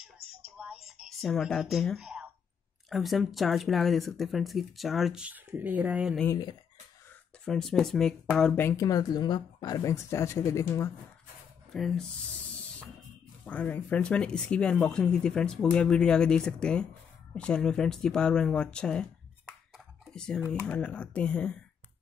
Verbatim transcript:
इसे हम हटाते हैं। अब इसे हम चार्ज पे लगा के देख सकते हैं फ्रेंड्स कि चार्ज ले रहा है या नहीं ले रहा है। तो फ्रेंड्स मैं इसमें एक पावर बैंक की मदद लूँगा, पावर बैंक से चार्ज करके देखूँगा फ्रेंड्स। पावर बैंक फ्रेंड्स मैंने इसकी भी अनबॉक्सिंग की थी फ्रेंड्स, वो भी आप वीडियो जाके देख सकते हैं चैनल में फ्रेंड्स। ये पावर बैंक बहुत अच्छा है। इसे हम यहाँ लगाते हैं